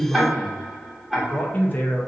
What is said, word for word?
brought you there